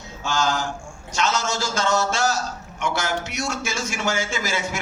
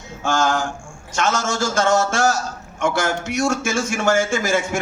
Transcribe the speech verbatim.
చాలా రోజుల తర్వాత ఒక ప్యూర్ తెలుగు సినిమా అయితే మీరు ఎక్స్పీరియన్స్